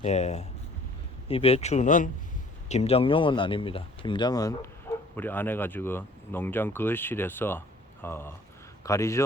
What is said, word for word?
예, 이 배추는 김장용은 아닙니다. 김장은 우리 아내가 지금 농장 거실에서 어, 가리죠.